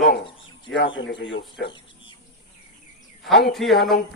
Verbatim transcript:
dong ya kan ke yo step hang thi hanong